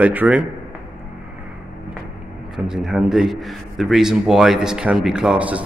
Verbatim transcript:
bedroom. Comes in handy. The reason why this can be classed as